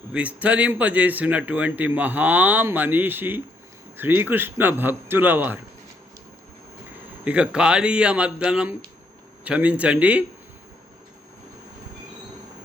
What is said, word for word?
విస్తరింపజేసినటువంటి మహామనీషి శ్రీకృష్ణ భక్తుల వారు. ఇక కాళీయ మర్దనం క్షమించండి